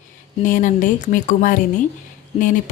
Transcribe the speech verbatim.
నేనండి మీ కుమారిని. నేను